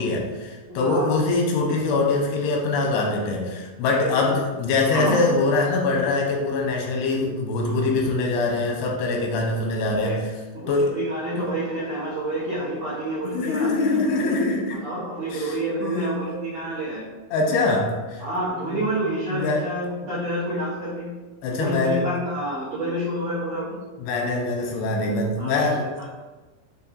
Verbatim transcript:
है, तो वो उसी छोटी सी ऑडियंस के लिए अपना गाते थे। बट अब जैसे जैसे हो रहा है ना, बढ़ रहा है कि पूरा नेशनली भोजपुरी भी सुने जा रहे हैं, सब तरह के गाने सुने जा रहे हैं, तो भोजपुरी गाने तो भाई इतने फेमस हो गए कि हनी पाजी ने भोजपुरी बना दिया। बताओ, अपनी डिलीवरी एल्बम में हम भोजपुरी गाना ले रहे हैं। अच्छा। हाँ, तुम्हें नहीं मालूम, ईशा ईशा गुप्ता जो है उसमें डांस करती है। अच्छा। मैं दुबई में शूट हो रहा है पूरा। मैंने मैंने सुना नहीं, मैं, मैं